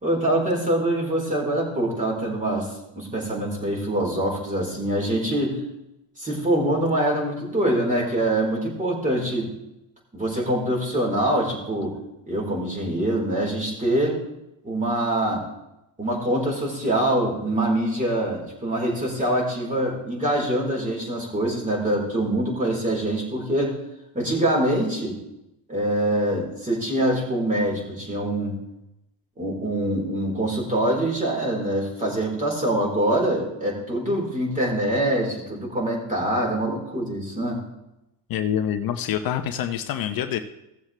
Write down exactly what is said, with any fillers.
Eu tava pensando em você agora há pouco, tava tendo umas, uns pensamentos meio filosóficos assim. A gente se formou numa era muito doida, né? Que é muito importante você como profissional, tipo, eu como engenheiro, né? A gente ter uma, uma conta social, uma mídia, tipo, uma rede social ativa engajando a gente nas coisas, né? Para o mundo conhecer a gente, porque antigamente é, você tinha, tipo, um médico, tinha um um, um consultório e já era, né? Fazer reputação. Agora é tudo via internet, tudo comentário, é uma loucura isso, né? E aí, amigo? Não sei, eu tava pensando nisso também um dia dele.